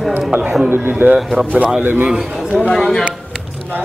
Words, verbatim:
alhamdulillahi rabbil alamin